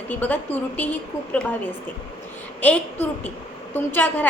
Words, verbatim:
ती बघा तुरटी ही खूप प्रभावी असते. एक तुरटी तुमच्या घरात